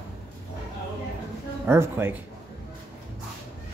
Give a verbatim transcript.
Earthquake.